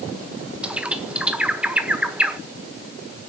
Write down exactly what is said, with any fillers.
(no speech)